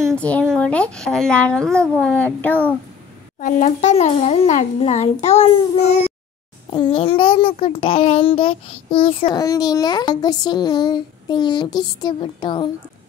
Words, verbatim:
ഇഞ്ചിയും കൂടെ നടന്നു പോണട്ടോ. വന്നപ്പോൾ ഞങ്ങൾ നടന്നാട്ടോ വന്നത്. എങ്ങനെയുണ്ടായിരുന്നു കുട്ടികളെ എൻ്റെ ഈ സ്വാതന്ത്ര്യം ആഘോഷങ്ങൾ? നിങ്ങൾക്ക് ഇഷ്ടപ്പെട്ടോ?